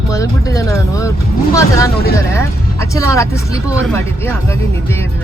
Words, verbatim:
ಮಲಗ್ಬಿಟ್ಟಿದ್ದೆ ನಾನು. ತುಂಬಾ ಜನ ನೋಡಿದ್ದಾರೆ. ಆಕ್ಚುಲಿ ನಾವು ರಾತ್ರಿ ಸ್ಲೀಪ್ ಓವರ್ ಮಾಡಿದ್ವಿ, ಹಾಗಾಗಿ ನಿದ್ದೆ